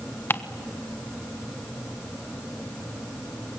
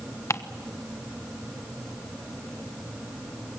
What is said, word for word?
(no speech)